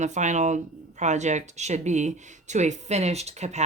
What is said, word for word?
The final project should be to a finished capacity.